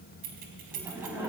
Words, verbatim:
(no speech)